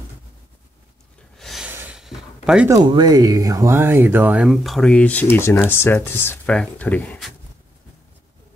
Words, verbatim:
By the way, why the amperage is not satisfactory?